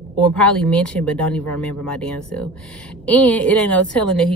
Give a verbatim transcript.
or probably mentioned but don't even remember my damn self. And it ain't no telling that he